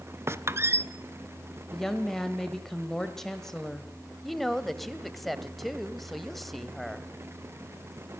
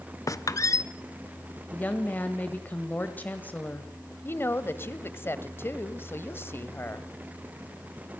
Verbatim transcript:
A young man may become Lord Chancellor. You know that you've accepted too, so you'll see her.